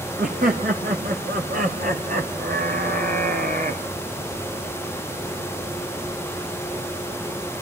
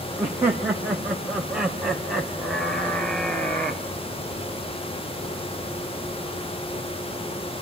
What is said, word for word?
(no speech)